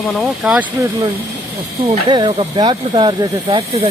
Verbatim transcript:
మనం కాశ్మీర్ లో వస్తూ ఉంటే ఒక బ్యాట్లు తయారు చేసే ఫ్యాక్టరీ